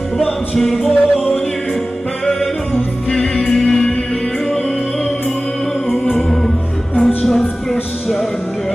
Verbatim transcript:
вам червоні пелюстки. У час прощання